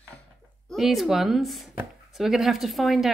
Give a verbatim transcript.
These ones. So we're going to have to find out